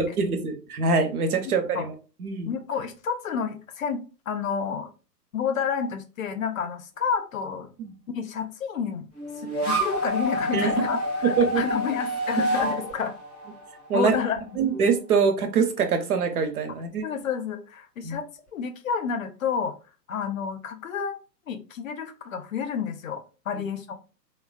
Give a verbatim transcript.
大きいです。はい、めちゃくちゃわかります。うん、こう一つの線、あの、ボーダーラインとして、なんかあのスカートにシャツインするか見ないかみたいな、あの目安ってあるじゃないですか。もうなんかベストを隠すか隠さないかみたいな。そうです、そうです。でシャツインできるようになると、あの、格段に着れる服が増えるんですよ、バリエーション。